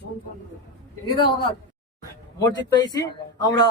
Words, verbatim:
ধন্যবাদ। মসজিদ পেয়েছি আমরা।